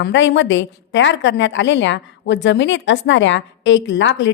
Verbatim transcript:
आमराईमध्ये तयार करण्यात आलेल्या व जमिनीत असणाऱ्या एक लाख लिटर